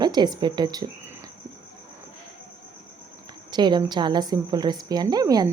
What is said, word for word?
చేసి పెట్టచ్చు. చేయడం చాలా సింపుల్ రెసిపీ అండి. మీ